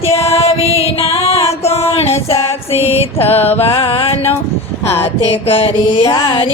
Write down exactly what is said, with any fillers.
સત્ય વિના કોણ સાક્ષી થવાનો? હાથે કરી